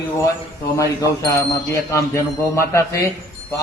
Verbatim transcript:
હોય તો અમારી ગૌશાળામાં બે કામધેનુ ગૌ માતા છે.